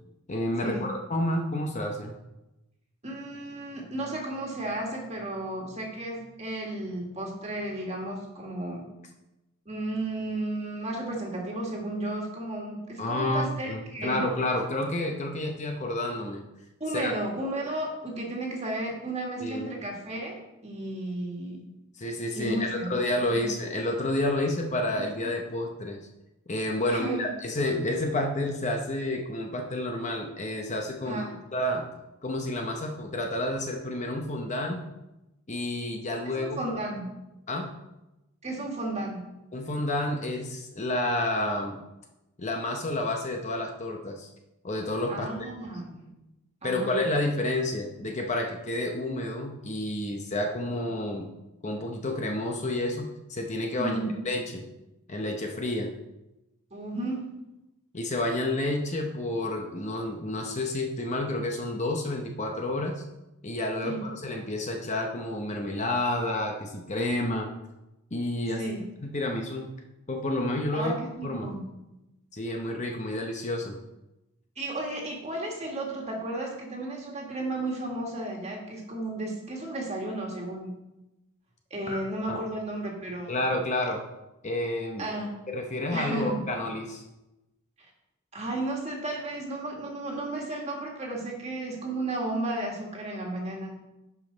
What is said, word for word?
Eh, ¿me Sí. recuerdas más o menos cómo se hace? Mm, no sé cómo se hace, pero sé que es el postre, digamos, como mm, más representativo, según yo. Es como un, es como un Ah, pastel que claro, claro, creo que, creo que ya estoy acordándome. ¿Será? húmedo, húmedo, que tiene que saber una mezcla Sí, entre café y, sí, sí, y sí, el dulce. otro día lo Ujú. hice, el otro día lo hice para el día de postres. Eh, bueno, mira, ese, ese pastel se hace como un pastel normal, eh, se hace con Ajá. masa, como si la masa fu- tratara de hacer primero un fondant y ya Es un luego, fondant. ¿ah? ¿Qué es un fondant? Un fondant es la, la masa o la base de todas las tortas o de todos los pasteles. Ah, Pero ¿cuál es la ah. diferencia? De que para que quede húmedo y sea como, como un poquito cremoso y eso, se tiene que bañar en Ujú, leche, en leche fría. ujú. Y se baña en leche por, no, no sé si estoy mal, creo que son doce veinticuatro horas. Y ya luego Sí, se le empieza a echar como mermelada, que si crema. Y así sí. el tiramisú. Pues por lo menos yo lo hago de Ay, qué esta forma. rico. Sí, es muy rico, muy delicioso. Y oye, ¿y cuál es el otro? ¿Te acuerdas que también es una crema muy famosa de allá, que es como un des- que es un desayuno, según eh, no me Ah, acuerdo el nombre, pero claro, claro. Em, ah. ¿te refieres al canolis? Ay, no sé, tal vez, no, me- no, no, no me sé el nombre, pero sé que es como una bomba de azúcar en la mañana.